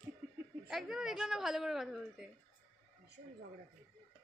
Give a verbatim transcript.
একদমই দেখলাম না ভালো করে কথা বলতে, ভীষণ ঝগড়া।